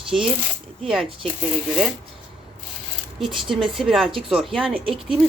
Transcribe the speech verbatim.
çiçeği diğer çiçeklere göre yetiştirmesi birazcık zor. Yani ektiğimiz